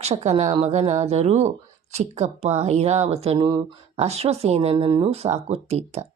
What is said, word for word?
ತಕ್ಷಕನ ಮಗನಾದರೂ ಚಿಕ್ಕಪ್ಪ ಐರಾವತನು ಅಶ್ವಸೇನನನ್ನು ಸಾಕುತ್ತಿದ್ದ.